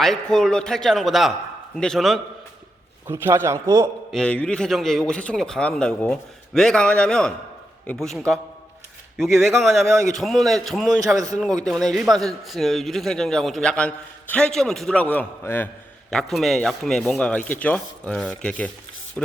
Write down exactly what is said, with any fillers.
알코올로 탈취하는 거다. 근데 저는 그렇게 하지 않고, 예, 유리세정제 요거 세척력 강합니다. 요거 왜 강하냐면, 여기 보십니까? 요게 왜 강하냐면 이게 전문에 전문샵에서 쓰는 거기 때문에 일반 세, 유리세정제하고 좀 약간 차이점은 두더라고요. 예, 약품에 약품에 뭔가가 있겠죠. 예, 이렇게 이렇게